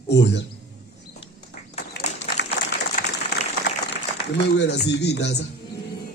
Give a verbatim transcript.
Oya. Am I wearing a C V dancer?